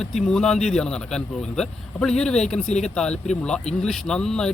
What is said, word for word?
ഇരുപത്തി മൂന്നാം തീയതിയാണ് നടക്കാൻ പോകുന്നത്. അപ്പോൾ ഈ ഒരു വേക്കൻസിയിലേക്ക് താല്പര്യമുള്ള ഇംഗ്ലീഷ് നന്നായിട്ട്